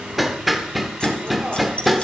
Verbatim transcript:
(no speech)